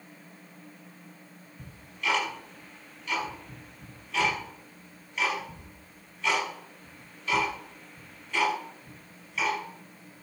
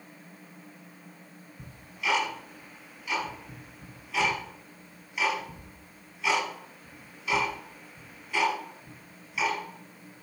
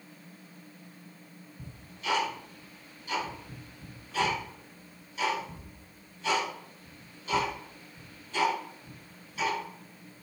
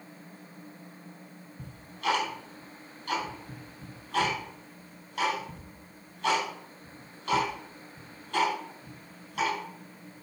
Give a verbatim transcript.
(no speech)